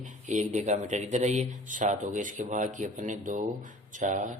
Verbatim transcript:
एक डेकामीटर इधर आइए, सात हो गए। इसके भाग की अपने दो, चार,